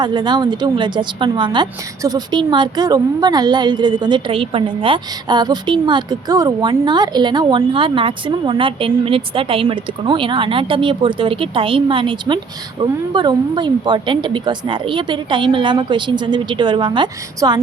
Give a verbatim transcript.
அதில் தான் வந்துட்டு உங்களை ஜட்ஜ் பண்ணுவாங்க. ஸோ ஃபிஃப்டீன் மார்க்கு ரொம்ப நல்லா எழுதுறதுக்கு வந்து ட்ரை பண்ணுங்கள். ஃபிஃப்டீன் மார்க்குக்கு ஒரு ஒன் ஹவர் இல்லைனா one hour maximum one hour ten minutes தான் டைம் எடுத்துக்கணும். ஏன்னா அனாட்டமியை பொறுத்த வரைக்கும் டைம் மேனேஜ்மெண்ட் ரொம்ப ரொம்ப இம்பார்ட்டண்ட். பிகாஸ் நிறைய பேர் டைம் இல்லாமல் கொஷின்ஸ் வந்து விட்டுட்டு வருவாங்க. ஸோ